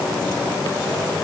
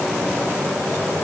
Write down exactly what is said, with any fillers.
(no speech)